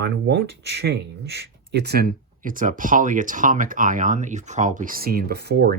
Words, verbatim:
won't change. It's an it's a polyatomic ion that you've probably seen before